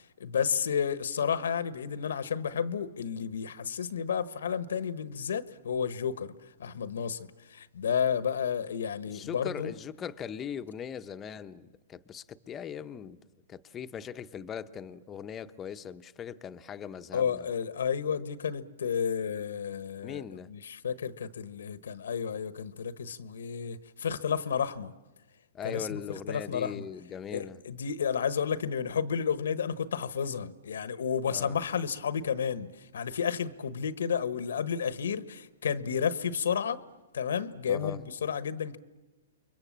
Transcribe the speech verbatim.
بس الصراحة يعني بعيد ان انا عشان بحبه، اللي بيحسسني بقى في عالم تاني بالذات هو الجوكر احمد ناصر. ده بقى يعني الجوكر برضو. الجوكر كان ليه أغنية زمان كانت، بس كانت دي أيام كانت في مشاكل في البلد، كان أغنية كويسة مش فاكر، كان حاجة اه مذهبنا. آه، ايوه دي كانت آه، مين ده؟ مش فاكر كانت ال... كان ايوه ايوه كان تراك اسمه ايه، في اختلافنا رحمة. كان أيوة اسمه في الأغنية اختلافنا دي رحمة. جميلة. آه، دي انا عايز اقول لك ان من حبي للاغنيه دي انا كنت حافظها يعني، اه وبسمعها لاصحابي كمان يعني. في اخر كوبليه كده او اللي قبل الاخير كان بيرفي بسرعه، تمام، جايبهم اه بسرعه جدا.